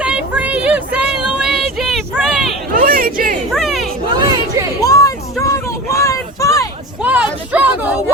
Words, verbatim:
say free, you say Luigi! Free! Luigi! Free! Luigi! One struggle, one fight! One struggle, one